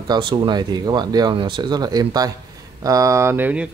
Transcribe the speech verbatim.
cao su này thì các bạn đeo nó sẽ rất là êm tay. À, nếu như